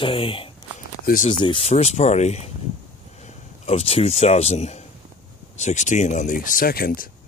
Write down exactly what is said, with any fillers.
Day. This is the first party of two thousand sixteen on the second